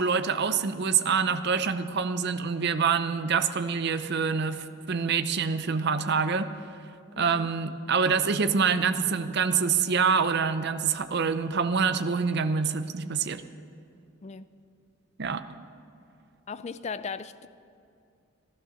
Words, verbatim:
Leute aus den U S A nach Deutschland gekommen sind und wir waren Gastfamilie für, eine, für ein Mädchen für ein paar Tage. Ähm, aber dass ich jetzt mal ein ganzes, ein ganzes Jahr oder ein, ganzes, oder ein paar Monate wohin gegangen bin, ist das nicht passiert. Nee. Ja. Auch nicht da, dadurch,